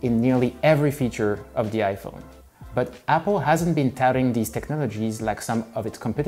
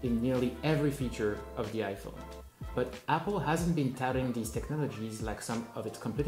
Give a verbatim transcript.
in nearly every feature of the iPhone. But Apple hasn't been touting these technologies like some of its competitors.